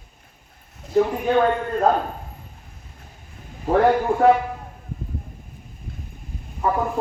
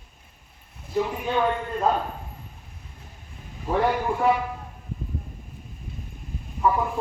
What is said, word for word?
शेवटी जे व्हायचं ते झालं. थोड्या दिवसात आपण